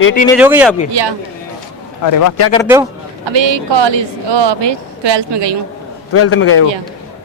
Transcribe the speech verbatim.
Eighteen as हो गई आपकी? या। अरे वाह, क्या करते हो? अभी कॉलेज, अभी ट्वेल्थ में गई हूँ। ट्वेल्थ में गए हो?